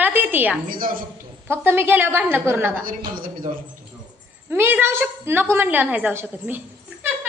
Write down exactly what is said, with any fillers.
येते मी जाऊ शकतो, फक्त मी गेल्यावर भांडणं करू नका. मी जाऊ शकतो, मी जाऊ शक नको म्हणल्यावर नाही जाऊ शकत मी.